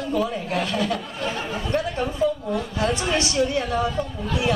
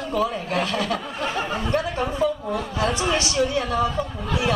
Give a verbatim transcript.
果嚟嘅，而家都咁豐滿，係啦，中意笑啲人咯，豐滿啲啊！